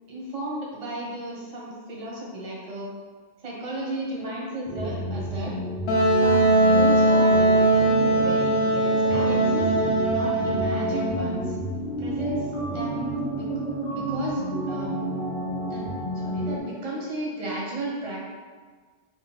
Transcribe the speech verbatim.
informed by the some philosophy like uh, psychology reminds us that, us that some heroes are actually very real experiences, not imagined ones. Presents them bec- because um, that sorry that becomes a gradual practice